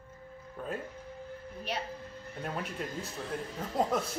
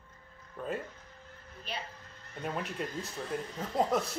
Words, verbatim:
Right? Yep. And then once you get used to it, then you can go